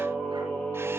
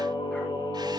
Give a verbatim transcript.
(no speech)